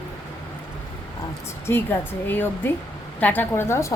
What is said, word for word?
আচ্ছা ঠিক আছে, এই অবধি টাটা করে দাও।